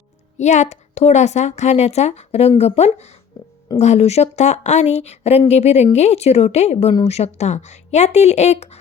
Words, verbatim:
यात थोडासा खाण्याचा रंग पण घालू शकता आणि रंगीबेरंगी चिरोटे बनवू शकता. यातील एक